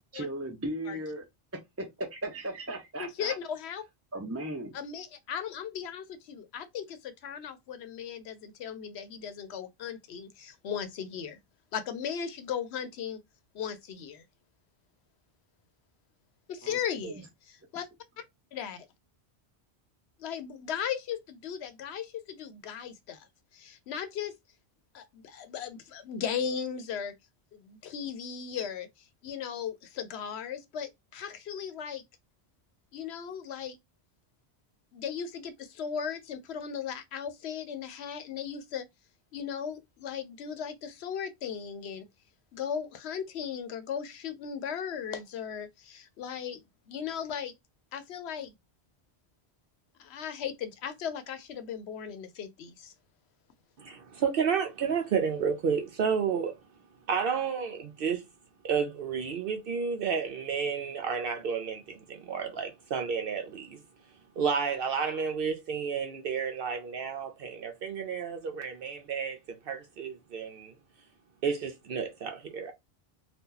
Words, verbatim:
Kill a deer. You should know how. A man. A man. I don't. I'm gonna be honest with you. I think it's a turnoff when a man doesn't tell me that he doesn't go hunting once a year. Like a man should go hunting once a year. I'm serious. Like what happened to that? Like guys used to do that. Guys used to do guy stuff, not just uh, games or T V or you know cigars, but actually like you know like. They used to get the swords and put on the like, outfit and the hat, and they used to, you know, like do like the sword thing and go hunting or go shooting birds or like, you know, like I feel like I hate the. I feel like I should have been born in the fifties. So can I can I cut in real quick? So I don't disagree with you that men are not doing men things anymore. Like some men at least. Like, a lot of men we're seeing, they're, like, now painting their fingernails or wearing man bags and purses, and it's just nuts out here.